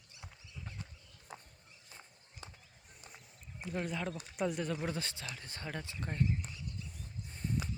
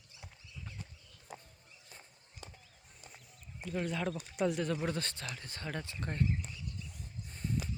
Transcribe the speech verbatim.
झाड बघताल ते जबरदस्त झाड आहे. झाडाचं काय